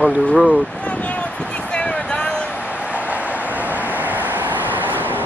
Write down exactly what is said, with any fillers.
on the road.